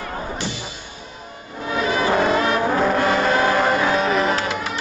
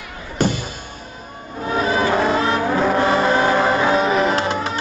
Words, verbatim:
(no speech)